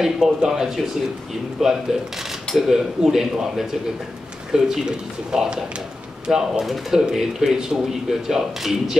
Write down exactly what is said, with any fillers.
下一波当然就是云端的这个物联网的这个科技的一直发展了。那我们特别推出一个叫云交